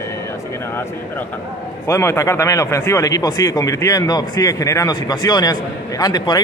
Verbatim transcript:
Eh, así que nada, a seguir trabajando. Podemos destacar también la ofensiva, el equipo sigue convirtiendo, sigue generando situaciones. Eh, antes por ahí